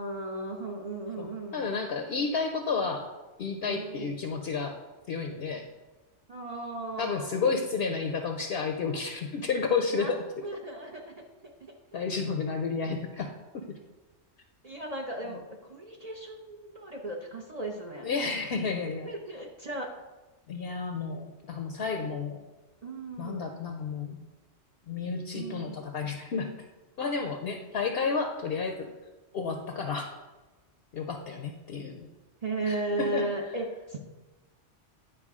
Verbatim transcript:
多分なんか言いたいことは言いたいっていう気持ちが強いんで、多分すごい失礼な言い方をして相手を切れてるかもしれないけど大丈夫、殴り合いとかいや、なんかでもコミュニケーション能力が高そうですね。いやいやいやじゃあいやもうだからもう最後もうなんだなんかもう身内との戦いみたいになってまあでもね、大会はとりあえず終わったからよかったよねっていう。へえ。